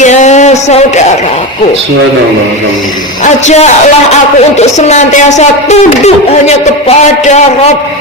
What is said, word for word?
Ya saudaraku, ajaklah aku untuk senantiasa tunduk hanya kepada Rabb